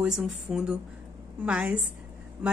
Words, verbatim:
depois um fundo mais